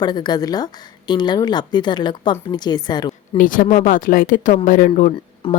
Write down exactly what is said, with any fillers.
పడక గదుల ఇండ్లను లబ్ధిదారులకు పంపిణీ చేశారు. నిజామాబాద్లో అయితే తొంభై రెండు